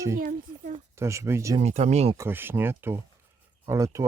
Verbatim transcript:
szybciej też wyjdzie mi ta miękkość, nie? Tu, ale tu